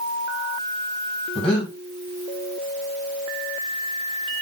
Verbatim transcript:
(no speech)